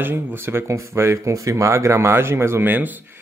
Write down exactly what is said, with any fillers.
Você vai, conf vai confirmar a gramagem mais ou menos